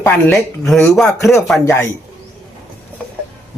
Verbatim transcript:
ปั่นเล็กหรือว่าเครื่องปั่นใหญ่